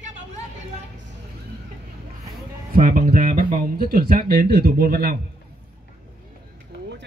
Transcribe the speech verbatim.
Pha bằng ra bắt bóng rất chuẩn xác đến từ thủ môn Văn Long.